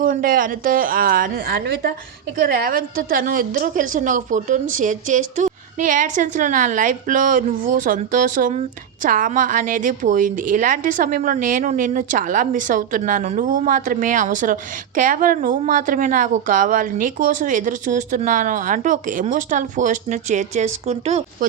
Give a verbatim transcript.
ఉండే అనిత అన్విత ఇక రేవంత్ తను ఇద్దరూ కలిసి ఉన్న ఒక ఫోటోని షేర్ చేస్తూ, నీ యాడ్సెన్స్లో నా లైఫ్లో నువ్వు సంతోషం చామ అనేది పోయింది. ఇలాంటి సమయంలో నేను నిన్ను చాలా మిస్ అవుతున్నాను. నువ్వు మాత్రమే అవసరం, కేవలం నువ్వు మాత్రమే నాకు కావాలి, నీ కోసం ఎదురు చూస్తున్నాను అంటూ ఒక ఎమోషనల్ పోస్ట్ను షేర్ చేసుకుంటూ